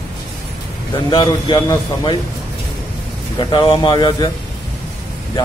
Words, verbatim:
ધંધા રોજગારના સમય ઘટાડવામાં આવ્યા છે.